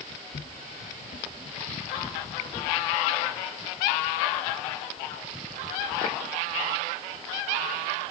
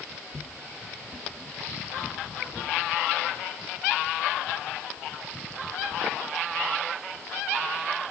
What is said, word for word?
(no speech)